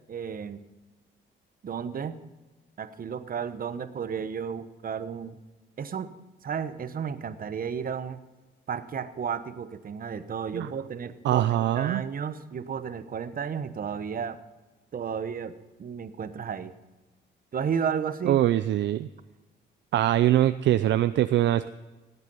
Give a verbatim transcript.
Eh, ¿dónde? Aquí local, ¿dónde podría yo buscar un... Eso, ¿sabes? Eso me encantaría ir a un parque acuático que tenga de todo. Yo puedo tener cuarenta Ajá. años, yo puedo tener cuarenta años y todavía, todavía me encuentras ahí. ¿Tú has ido a algo así? Uy, sí. Hay uno que solamente fue una vez